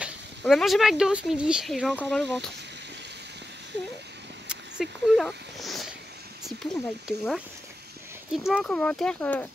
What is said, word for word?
On a mangé McDo ce midi et j'ai encore mal au ventre. C'est cool, hein. C'est pour McDo, hein. Dites-moi en commentaire... Euh...